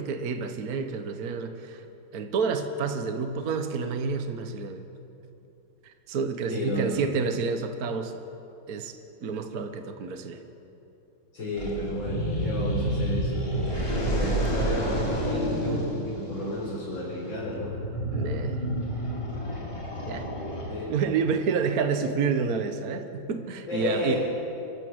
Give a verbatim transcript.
que es brasileño, es brasileño, en todas las fases de grupos, bueno, es que la mayoría son brasileños. Son, clasifican sí, siete brasileños octavos, es lo más probable que toque un brasileño. Sí, pero bueno, ¿qué vamos a hacer eso? Por lo menos a Sudamericano, ¿no? Eh, ya. Bueno, yo prefiero dejar de sufrir de una vez, ¿sabes? Eh, y, y,